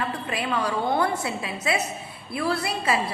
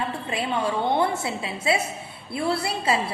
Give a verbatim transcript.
have to frame our own sentences using conjunctions.